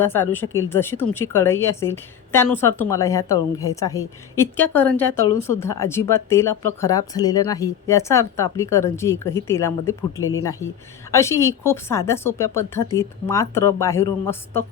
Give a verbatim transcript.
चालू शकेल, जशी तुमची कढई असेल त्यानुसार तुम्हाला ह्या तळून घ्यायचं आहे। इतक्या करंज्या तळूनसुद्धा अजिबात तेल आपलं खराब झालेलं नाही, याचा अर्थ आपली करंजी एकही तेलामध्ये फुटलेली नाही। अशी ही खूप साध्या सोप्या पद्धतीत मात्र बाहेरून मस्त